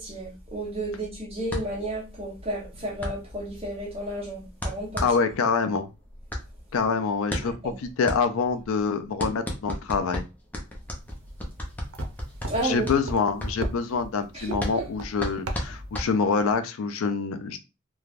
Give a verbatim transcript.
ou de d'étudier une manière pour faire, faire euh, proliférer ton argent avant de Ah ouais, partir. carrément. Carrément, ouais. Je veux profiter avant de me remettre dans le travail. Ah J'ai oui. besoin, j'ai besoin d'un petit moment où je, où je me relaxe, où je, ne- je-